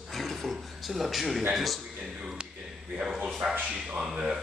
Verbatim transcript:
Beautiful. It's a luxury. And what we can do, we can we have a whole fact sheet on the